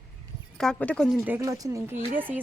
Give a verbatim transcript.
కాకపోతే కొంచెం తెగులు వచ్చింది. ఇంక ఇదే సీజన్